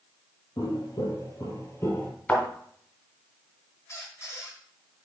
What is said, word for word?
(no speech)